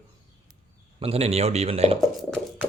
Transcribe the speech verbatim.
มันท่านเหนียวดีปานใดเนาะ